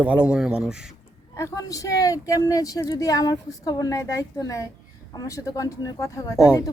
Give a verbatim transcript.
ভালো মনের মানুষ। এখন সে কেমনে, সে যদি আমার খোঁজ খবর নেয়, দায়িত্ব নেয়, আমার সাথে কন্টিনিউ কথা কয়, তাহলে তো